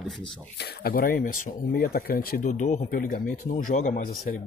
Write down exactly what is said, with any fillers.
definição. Agora, Emerson, o meio atacante Dodô rompeu o ligamento, não joga mais a Série B.